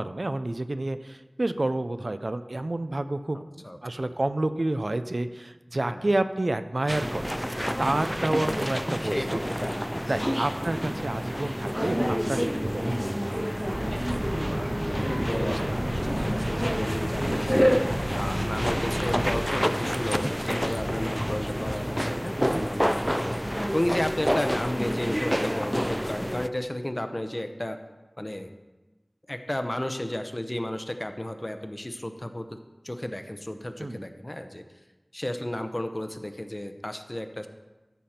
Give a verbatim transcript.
কারণে আমার নিজেকে নিয়ে বেশ গর্ববোধ হয়। কারণ এমন ভাগ্য খুব আচ্ছা, আচ্ছা। আসলে কম লোকেরই হয় যে, যাকে আপনি অ্যাডমায়ার করেন, তার দেওয়া কোন একটা বস্তু তাই আপনার কাছে আজীবন থাকবে এবং আপনার সাথে রবে। বুঝতে পারছি, বুঝতে পারছি। যে আ আমার কাছে গল্পটা ছিল যেহেতু আপনি নামকরণটা করার চেষ্টা করছিলাম এবং এই যে আপনি একটা নাম নিয়ে যে এরকম একটা গর্ববোধ করেন, কারণ এটার সাথে কিন্তু আপনার এই যে একটা মানে একটা মানুষের যে আসলে যে মানুষটাকে আপনি হয়তোবা এত বেশি শ্রদ্ধাবোধ চোখে দেখেন, শ্রদ্ধার হুম। চোখে দেখেন, হ্যাঁ? যে সে আসলে নামকরণ করেছে দেখে যে তার সাথে যে একটা